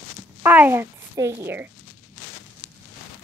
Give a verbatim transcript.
I have to stay here.